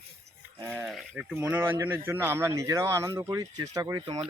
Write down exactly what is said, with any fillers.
একটু মনোরঞ্জনের জন্য আমরা নিজেরাও আনন্দ করি, চেষ্টা করি তোমাদের